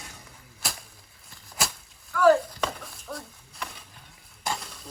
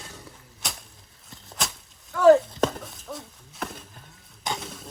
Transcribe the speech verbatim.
Ôi.